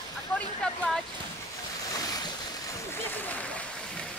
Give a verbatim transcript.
A kolínka tlač.